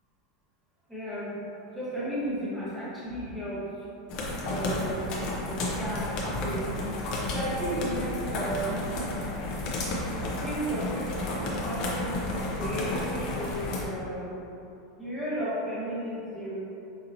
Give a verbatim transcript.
Um, so feminism has actually helped um, yeah, okay. So I think in this um I think for this particular topic, um the role of feminism